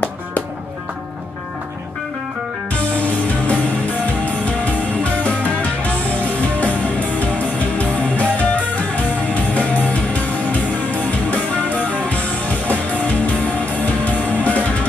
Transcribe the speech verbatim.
(no speech)